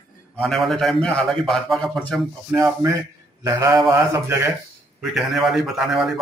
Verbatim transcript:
आने वाले टाइम में। हालांकि भाजपा का परचम अपने आप में लहराया हुआ है सब जगह, कोई कहने वाली बताने वाली